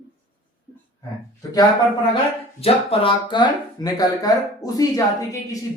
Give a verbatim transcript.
है। तो क्या पर परागण, जब परागकण निकलकर उसी जाति के किसी